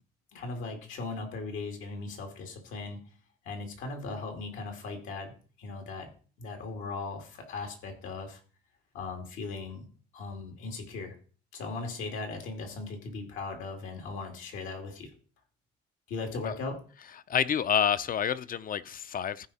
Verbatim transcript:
kind of like showing up every day is giving me self discipline, and it's kind of uh, helped me kind of fight that you know that that overall f- aspect of um, feeling um, insecure. So I want to say that I think that's something to be proud of, and I wanted to share that with you. Do you like to Okay. work out? I do. Uh, so I go to the gym like five